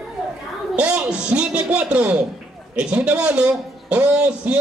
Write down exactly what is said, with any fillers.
O siete cuatro. El siguiente bolo. O siete.